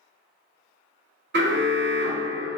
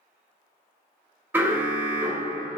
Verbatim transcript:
(no speech)